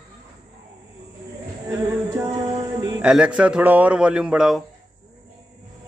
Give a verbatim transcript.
Alexa थोड़ा और volume बढ़ाओ।